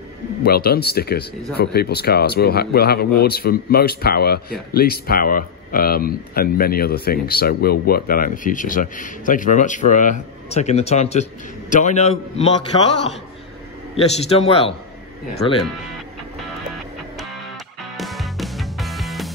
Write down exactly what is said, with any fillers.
well done stickers exactly. for people's cars. We'll ha we'll have awards for most power, yeah. least power, um, and many other things. Yeah. So we'll work that out in the future. Yeah. So thank you very much for uh, taking the time to dyno my car. Yeah, she's done well. Yeah. Brilliant.